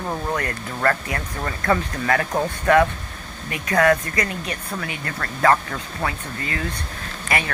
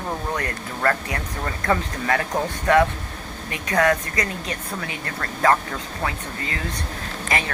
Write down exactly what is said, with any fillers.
never really a direct answer when it comes to medical stuff, because you're going to get so many different doctors' points of views, and you're